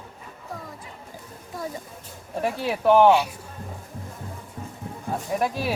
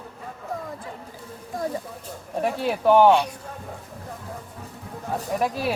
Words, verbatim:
এটা কি ত, এটা কি